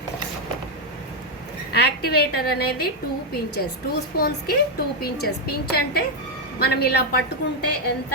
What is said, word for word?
Activator అనేది two pinches, two స్పూన్స్కి two pinches. Pinch అంటే మనం ఇలా పట్టుకుంటే ఎంత